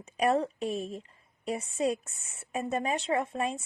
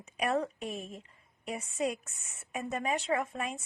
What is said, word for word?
L A is six, and the measure of line